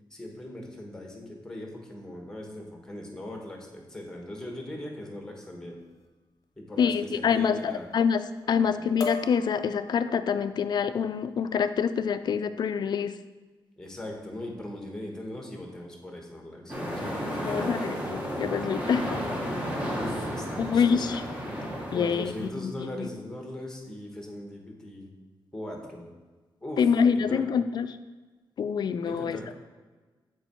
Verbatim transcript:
siempre el merchandising que hay por ahí de Pokémon a veces se enfoca en Snorlax, etcétera. Entonces yo, yo diría que Snorlax también. Y por más Sí, sí, además, a- específica. además, además que mira que esa, esa carta también tiene al- un, un carácter especial que dice pre-release. Exacto, ¿no? Y promoción de Nintendo, no, si votemos por Snorlax, porque Ajá. Que resulta. uf, Uy, estamos cuatrocientos dólares bien. Snorlax y Fezandipiti cuatro. ¿Te Uf, imaginas no. encontrar? Uy, no, esa. Encontrar